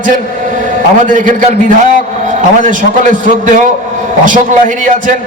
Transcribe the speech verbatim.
আছেন আমাদের এখানকার বিধায়ক আমাদের সকলের শ্রদ্ধেয় অশোক লাহিড়ী আছেন।